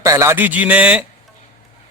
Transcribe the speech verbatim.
प्रहलादी जी ने